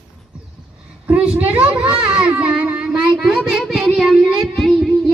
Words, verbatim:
कुष्ठरोग हा आजार मायक्रोबॅक्टेरियम लेप्री